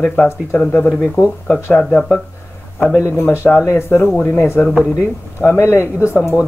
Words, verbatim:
Class teacher ಅಂತ ಬರೀಬೇಕು, ಕಕ್ಷಾ ಅಧ್ಯಾಪಕ, ಆಮೇಲೆ ನಿಮ್ಮ ಶಾಲೆ ಹೆಸರು, ಊರಿನ ಹೆಸರು ಬರೀರಿ. ಆಮೇಲೆ ಇದು ಸಂಬೋಧನೆ